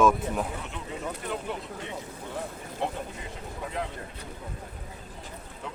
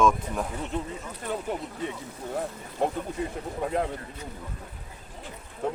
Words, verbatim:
Lotne. Autobusy jeszcze poprawiamy.